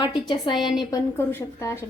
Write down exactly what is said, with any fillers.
वाटीच्या साह्याने पण करू शकता. अशा